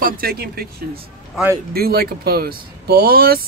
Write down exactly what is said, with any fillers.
Stop taking pictures. Alright, do like a pose. Boss.